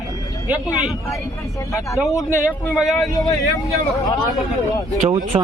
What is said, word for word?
એકવી ચૌદ ને એકવી માં જવા દો ભાઈ એમ ચૌદસો